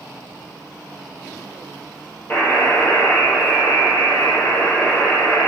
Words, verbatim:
(no speech)